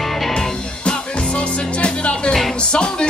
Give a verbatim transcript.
I've been so sedated, I've been so